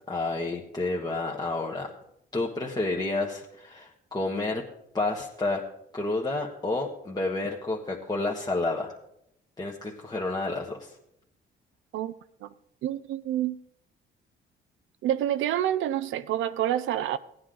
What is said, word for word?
Ahí te va ahora. ¿Tú preferirías comer pasta cruda o beber Coca-Cola salada? Tienes que escoger una de las dos. Oh, no. Mm, definitivamente no sé, Coca-Cola salada.